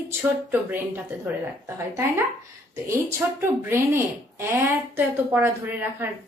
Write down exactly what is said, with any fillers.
ছোট্ট ব্রেনটাতে ধরে রাখতে হয়, তাই না? তো এই ছোট্ট ব্রেনে এত এত পড়া ধরে রাখার